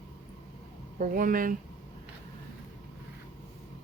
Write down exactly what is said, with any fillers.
or woman